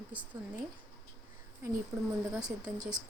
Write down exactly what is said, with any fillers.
అనిపిస్తుంది. అండ్ ఇప్పుడు ముందుగా సిద్ధం చేసుకున్న